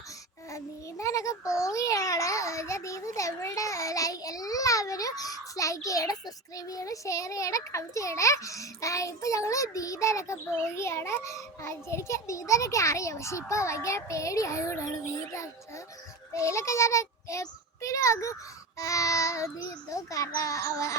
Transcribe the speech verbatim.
നീന്താനൊക്കെ പോവുകയാണ്. ഞാൻ നീന്തുന്നത് എവിടെ ലൈക്ക് എല്ലാവരും ലൈക്ക് ചെയ്യണം, സബ്സ്ക്രൈബ് ചെയ്യണം, ഷെയർ ചെയ്യണം, കമൻറ്റ് ചെയ്യണം. ഇപ്പം ഞങ്ങൾ നീന്താനൊക്കെ പോവുകയാണ്. എനിക്ക് നീന്താനൊക്കെ അറിയാം, പക്ഷെ ഇപ്പോൾ ഭയങ്കര പേടിയായതുകൊണ്ടാണ് നീന്താൻ. പേലൊക്കെ ഞാൻ എപ്പോഴും അങ്ങ് നീന്തും, കാരണം